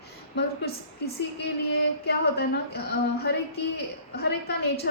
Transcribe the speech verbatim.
मगर कुछ किसी के लिए क्या होता है ना, हर एक की हर एक का नेचर